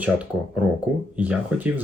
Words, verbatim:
початку року я хотів